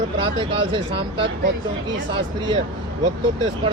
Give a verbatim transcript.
प्रातःकाल से शाम तक बच्चों की शास्त्रीय वक्तृत्व स्पर्धा